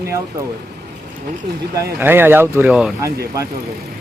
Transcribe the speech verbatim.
આવતો હોય અહીંયા જ આવતું રહેવાનું સાંજે પાંચ વાગે